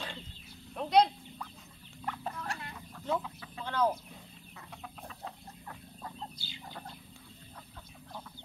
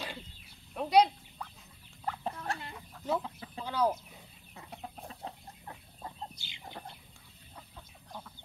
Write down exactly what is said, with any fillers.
Không tin. Lúc makan đâu?